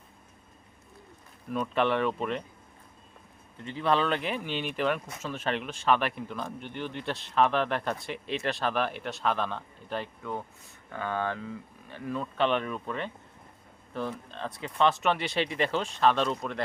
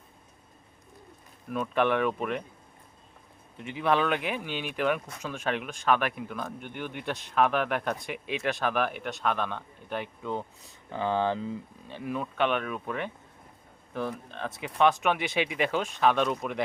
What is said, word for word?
Note কালারের উপরে। তো যদি ভালো লাগে নিয়ে নিতে পারেন, খুব সুন্দর শাড়িগুলো। সাদা কিন্তু না, যদিও দুইটা সাদা দেখাচ্ছে, এটা সাদা এটা সাদা না, এটা একটু নোট কালারের উপরে। তো আজকে ফার্স্ট ওয়ান যে শাড়িটি দেখো সাদার উপরে